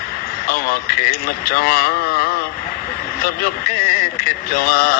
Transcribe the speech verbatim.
अवां खे नचवां तबियो के खिचवां।